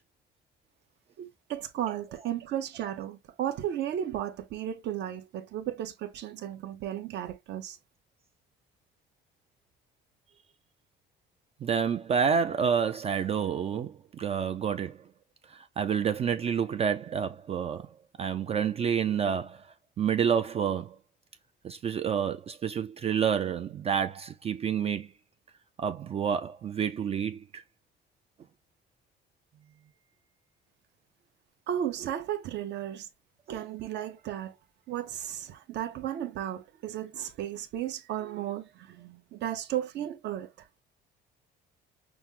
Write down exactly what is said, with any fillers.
It's called The Emperor's Shadow. The author really brought the period to life with vivid descriptions and compelling characters. The Empire uh, Shadow uh, got it. I will definitely look that up. Uh, I am currently in the middle of uh, a spec- uh, specific thriller that's keeping me up wa- way too late. Oh, sci fi thrillers can be like that. What's that one about? Is it space based or more dystopian Earth?